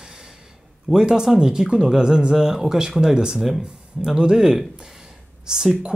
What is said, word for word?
ウェイターさんに聞くのが全然おかしくないですね。なので、セコ